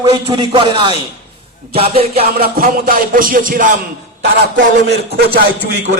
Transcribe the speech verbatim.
এই চুরি করে নাই, যাদেরকে আমরা ক্ষমতায় বসিয়েছিলাম তারা কলমের খোঁচায় চুরি করে